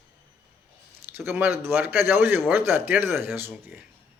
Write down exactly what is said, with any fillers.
તો કે મારે દ્વારકા જવું છે, વળતા તેડતા જશું કે.